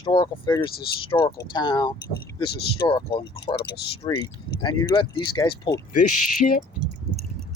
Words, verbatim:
historical figures, this historical town, this historical, incredible street, and you let these guys pull this shit?